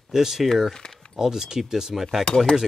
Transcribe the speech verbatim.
This here, I'll just keep this in my pack. Well, here's a